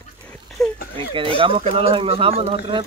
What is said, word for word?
En que digamos que no los enojamos, nosotros